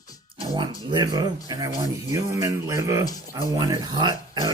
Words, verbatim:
I want liver, and I want human liver. I want it hot out